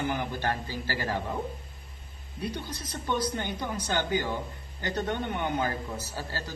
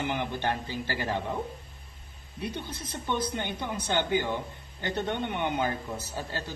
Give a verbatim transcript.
mga botanteng taga Davao? Dito kasi sa post na ito ang sabi, oh, ito daw ng mga Marcos at ito